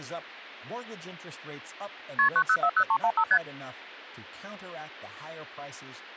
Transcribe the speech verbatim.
Up, mortgage interest rates up and rents up, but not quite enough to counteract the higher prices